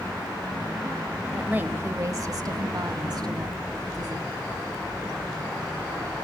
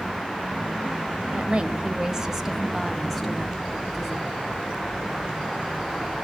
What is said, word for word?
At length he raised his stiffened body and stood up.